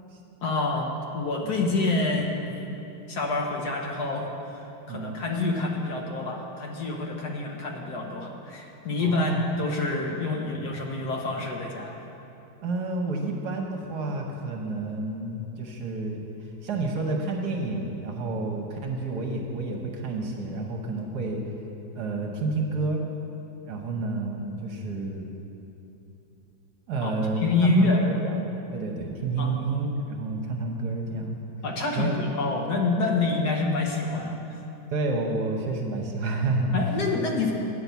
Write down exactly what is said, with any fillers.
啊，我最近下班儿回家之后，可能看剧看的比较多吧，看剧或者看电影看的比较多。你一般都是用有有什么娱乐方式在家里？嗯，我一般的话，可能就是像你说的看电影，然后看剧，我也我也会看一些，然后可能会呃听听歌，然后呢就是哦，听听呃慢音乐慢的，对对对，听听啊音，然后唱唱歌儿这样。啊，唱唱歌哦，那那你应该是蛮喜欢的。对，我我确实蛮喜欢。哎，那那你